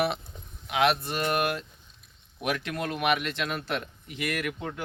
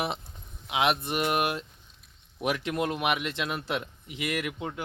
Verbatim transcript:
आज वर्टीमोल मारल्याच्या नंतर हे रिपोर्ट